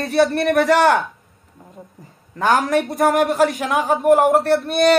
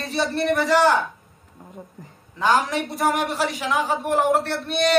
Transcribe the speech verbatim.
किसी आदमी ने भेजा, नाम नहीं पूछा मैं भी, खाली शनाख्त बोल, औरत आदमी है।